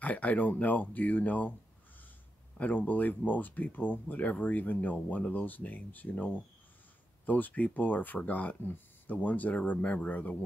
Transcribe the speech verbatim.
I, I don't know. Do you know? I don't believe most people would ever even know one of those names. You know, those people are forgotten. The ones that are remembered are the ones